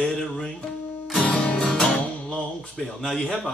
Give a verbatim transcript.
Let it ring a long, long spell. Now you have a